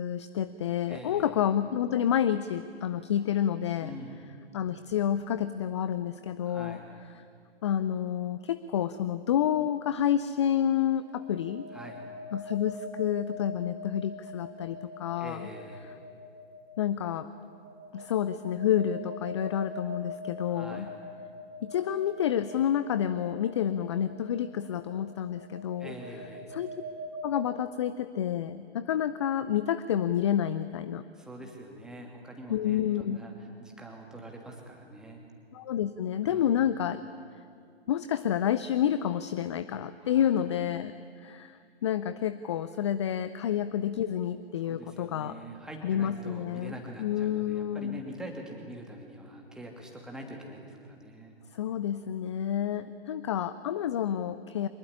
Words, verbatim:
してて、音楽はもほんとに毎日あの聴いてるので、うん。あの必要不可欠ではあるんですけど、はい。あの結構その動画配信アプリはい。のサブスク、例えば Netflix だったりとえええかえええ。なんか、そうですね、Hulu とか色々あると思うんですけど、はい。一番見てるその中でも見てるのが Netflix だと思ってたんですけええど、ええええ。最近がバタついてて、なかなか見たくても見れないみたいな。そうですよね。他にうもね、いろんーん。な時間を取られますからね。そうですね。でもうん。なんか、もしかしたら来週見るかもしれないからっていうはい。ので、なんか結構それで解約できずにっていうそうですことがよね。入ってないありますね。と見れなくなっうちゃうので、やっぱりね、ーん。見たい時に見るためには契約しとかないといけないですからね。そうですね。なんか Amazon もけいや